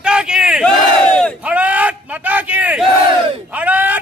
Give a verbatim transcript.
माता की भारत माता की भारत